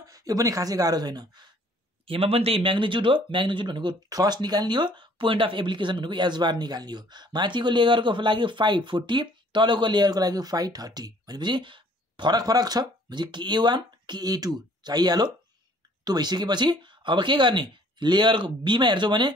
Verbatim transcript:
यो पनि खासै गाह्रो छैन एमा पनि त्यही म्याग्निट्युड हो म्याग्निट्युड भनेको थ्रस्ट निकाल्ने हो पोइन्ट अफ एप्लिकेसन भनेको एच बार निकाल्ने हो माथिको लेयरको लागि फाइभ फोर्टी तलको लेयरको लागि फाइभ थर्टी भनेपछि फरक फरक छ भनेपछि के ए वान के ए टू चाहिहाल्यो त्यो भइसकेपछि अब के गर्ने लेयर बी मा हेर्छौ भने